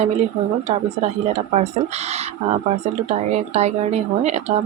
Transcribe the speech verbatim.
মেলি হৈ গ'ল। তাৰপিছত আহিলে এটা পাৰ্চেল। পাৰ্চেলটো তাইৰে তাইৰ কাৰণেই হয়। এটা